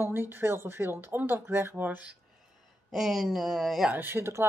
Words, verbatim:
Nog niet veel gefilmd omdat ik weg was. En uh, ja, Sinterklaas